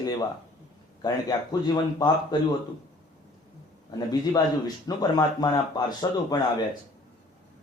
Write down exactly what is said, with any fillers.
લેવા, કારણ કે આખું જીવન પાપ કર્યું હતું. અને બીજી બાજુ વિષ્ણુ પરમાત્માના પાર્ષદો પણ આવ્યા છે.